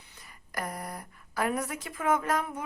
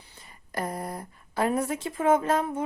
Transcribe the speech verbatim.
Ee, aranızdaki problem burada